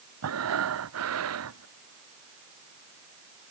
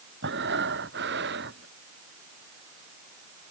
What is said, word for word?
(no speech)